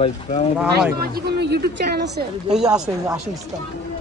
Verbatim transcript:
ভাই কি কোনো ইউটিউব চ্যানেল আছে? এই যে আছে, আশিক ইসলাম।